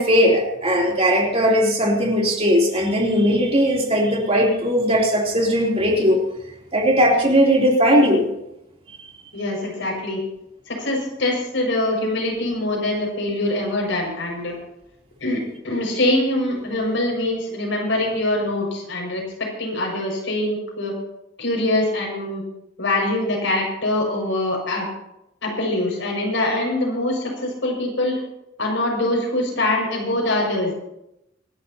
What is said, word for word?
fail, and character is something which stays. And then humility is like the quiet proof that success didn't break you, that it actually redefined you. Yes, exactly. Success tests the humility more than the failure ever done. And uh, staying hum- humble means remembering your notes and respecting others, staying cu- curious and valuing the character over ap- appeals. And in the end, the most successful people are not those who stand above the others,